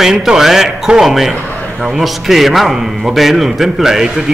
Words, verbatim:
è come uno schema, un modello, un template di